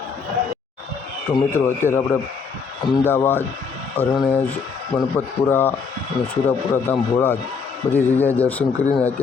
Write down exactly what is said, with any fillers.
તો મિત્રો અત્યારે આપણે અમદાવાદ, અરણેજ, ગણપતપુરા અને સુરાપુરા ધામ, ભોળાજ બધી જગ્યાએ દર્શન કરીને